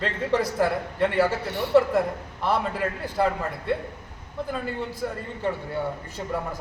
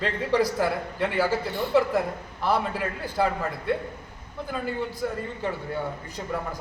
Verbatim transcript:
ಬೇಗದೆ ಬರೆಸ್ತಾರೆ, ಜನ ಅಗತ್ಯದವರು ಬರ್ತಾರೆ. ಆ ಮೆಂಟಾಲಿಟಿಲಿ ಸ್ಟಾರ್ಟ್ ಮಾಡಿದ್ದೆ. ಮತ್ತು ನಾನು ನೀವು ಒಂದು ಸಾರಿ ಇವ್ರು ಕರೆದ್ರು, ವಿಶ್ವ ಬ್ರಾಹ್ಮಣ